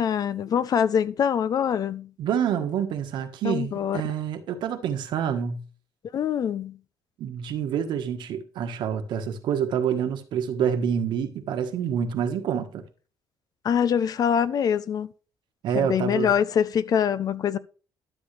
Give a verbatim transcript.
Cara, vamos fazer então agora? Vamos, vamos pensar Então, aqui. bora. É, eu tava pensando Hum, de, em vez da gente achar hotel essas coisas, eu tava olhando os preços do Airbnb e parecem muito mais em conta. ah, já ouvi falar mesmo. É É, eu bem tava. melhor e você fica uma coisa.